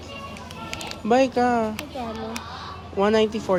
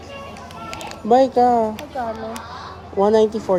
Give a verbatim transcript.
Buy ka. Magkano? one ninety-four